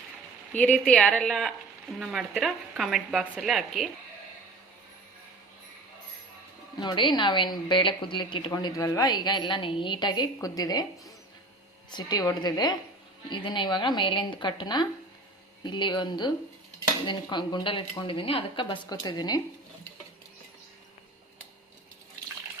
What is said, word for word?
ಈ ರೀತಿ ಯಾರೆಲ್ಲ ಇನ್ನು ಮಾಡ್ತೀರಾ ಕಾಮೆಂಟ್ ಬಾಕ್ಸಲ್ಲೇ ಹಾಕಿ. ನೋಡಿ ನಾವೇನು ಬೇಳೆ ಕುದಲಿಕ್ಕೆ ಇಟ್ಕೊಂಡಿದ್ವಲ್ವ, ಈಗ ಎಲ್ಲ ನೀಟಾಗಿ ಕುದ್ದಿದೆ, ಸಿಟಿ ಹೊಡೆದಿದೆ. ಇದನ್ನು ಇವಾಗ ಮೇಲಿಂದ ಕಟ್ಟನ್ನ ಇಲ್ಲಿ ಒಂದು ಇದನ್ನು ಗುಂಡಲ್ಲಿ ಇಟ್ಕೊಂಡಿದ್ದೀನಿ, ಅದಕ್ಕೆ ಬಸ್ಕೊತಿದ್ದೀನಿ.